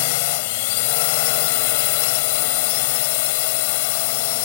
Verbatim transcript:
(no speech)